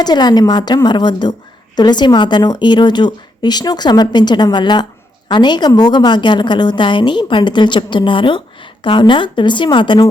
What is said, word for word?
జలాన్ని మాత్రం మరవద్దు. తులసి మాతను ఈరోజు విష్ణువుకు సమర్పించడం వల్ల అనేక భోగభాగ్యాలు కలుగుతాయని పండితులు చెప్తున్నారు. కావున తులసి మాతను